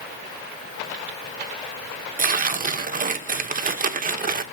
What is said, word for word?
(no speech)